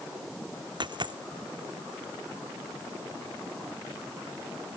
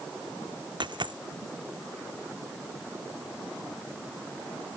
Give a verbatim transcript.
(no speech)